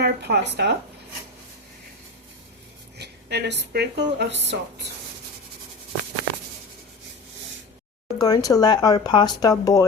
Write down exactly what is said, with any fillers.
our pasta and a sprinkle of salt. We're going to let our pasta boil.